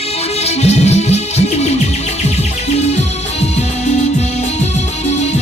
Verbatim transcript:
(no speech)